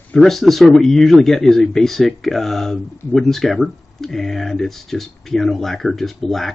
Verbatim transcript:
The rest of the sword, what you usually get is a basic uh, wooden scabbard, and it's just piano lacquer, just black.